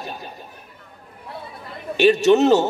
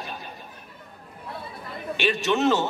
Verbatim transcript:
এর জন্য